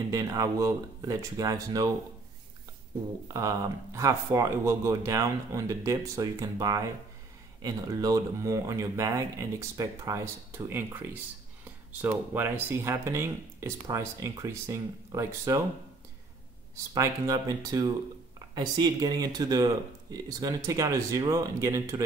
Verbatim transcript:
and then I will let you guys know um, how far it will go down on the dip, so you can buy and load more on your bag and expect price to increase. So what I see happening is price increasing like so, spiking up into, I see it getting into the, it's going to take out a zero and get into the